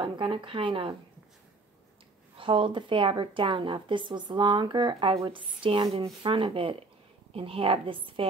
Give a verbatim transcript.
I'm going to kind of hold the fabric down. Now, if this was longer, I would stand in front of it and have this fabric